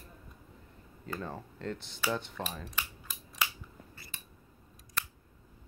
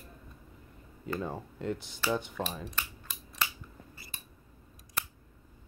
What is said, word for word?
you know, it's that's fine.